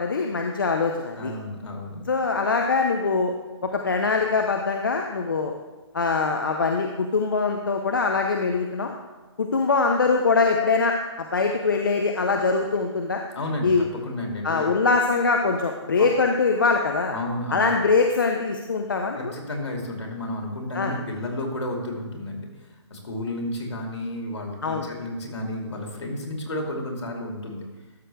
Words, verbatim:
అది మంచి ఆలోచన అది. అవును. అవును. సో, అలాగా నువ్వు ఒక ప్రణాళికాబద్ధంగా నువ్వు ఆహ్, అవన్నీ కుటుంబంతో కూడా అలాగే మెలుగుతున్నావు. కుటుంబం అందరూ కూడా ఎప్పుడైనా ఆహ్, బయటికి వెళ్ళేది అలా జరుగుతూ ఉంటుందా? అవునండి. ఈ తప్పకుండా అండి. ఆ! నేను ఉల్లాసంగా కొంచెం బ్రేక్ అంటూ ఇవ్వాలి కదా! అవును. అలాంటి అవును. బ్రేక్స్ అంటూ ఇస్తూ ఉంటావా నువ్వు? ఖచ్చితంగా ఇస్తుంటాను. మనం అనుకుంటాం ఆ! కానీ పిల్లల్లో కూడా ఒత్తిడి ఉంటుందండి. స్కూల్ నుంచి కానీ, వాళ్ళ అవును. టీచర్ల నుంచి కానీ, వాళ్ళ ఫ్రెండ్స్ నుంచి కూడా కొన్ని కొన్ని సార్లు ఉంటుంది.